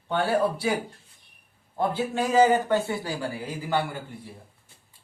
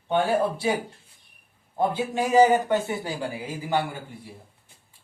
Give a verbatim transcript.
पहले object object नहीं रहेगा तो पैसेज नहीं बनेगा, ये दिमाग में रख लीजिएगा।